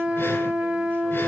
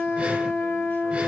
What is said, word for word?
(no speech)